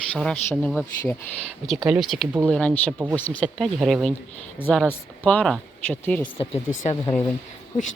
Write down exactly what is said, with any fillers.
Шарашене взагалі. Ті колесики були раніше по вісімдесят п'ять гривень, зараз пара чотириста п'ятдесят гривень. Хоч